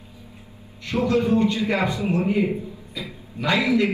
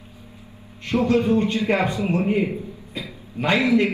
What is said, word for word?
शोक जो उचित काय असं म्हणे नाही